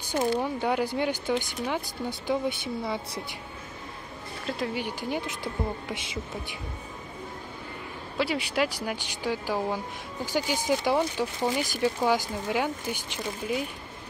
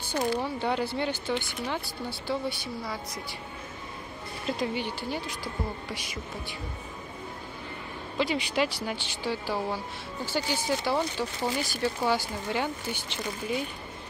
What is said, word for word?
Салон, да, размеры сто восемнадцать на сто восемнадцать. В открытом виде-то нету, чтобы его пощупать. Будем считать, значит, что это он. Ну, кстати, если это он, то вполне себе классный вариант. Тысяча рублей.